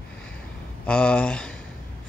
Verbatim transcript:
Uh,